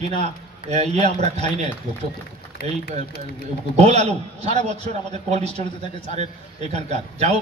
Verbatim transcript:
কিনা ইয়ে আমরা খাই না, এই গোল আলু সারা বছর আমাদের কোল্ড স্টোরেজে থাকে স্যারের এখানকার। যাও